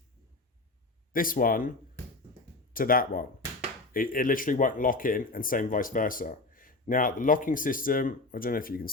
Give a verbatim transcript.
this one to that one. It, it literally won't lock in, and same vice versa. Now, the locking system, I don't know if you can